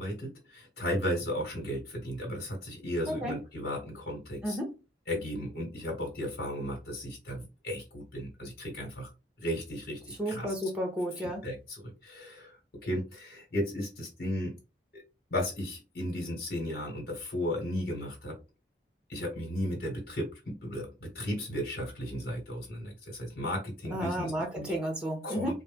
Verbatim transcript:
arbeitet, teilweise auch schon Geld verdient, aber das hat sich eher so über Okay. 'n privaten Kontext Mhm. ergeben. Und ich habe auch die Erfahrung gemacht, dass ich da echt gut bin. Also, ich kriege einfach richtig, richtig Super, krass super gut, ja. Feedback zurück. Okay, jetzt ist das Ding, äh, was ich in diesen zehn Jahren und davor nie gemacht habe, ich habe mich nie mit der betrieb betriebswirtschaftlichen Seite auseinandergesetzt. Das heißt, Marketing, Ah, Business habe ich Marketing und so. Mhm. kom